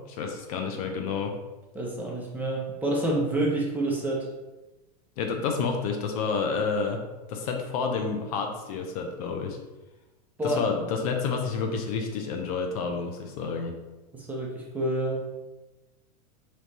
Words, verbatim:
Ich weiß es gar nicht mehr genau. Weiß es auch nicht mehr. Boah, das war ein wirklich cooles Set. Ja, das, das mochte ich. Das war äh, das Set vor dem Hardstyle-Set, glaube ich. Boah. Das war das letzte, was ich wirklich richtig enjoyed habe, muss ich sagen. Das war wirklich cool, ja.